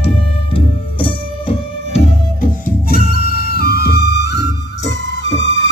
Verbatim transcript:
(no speech)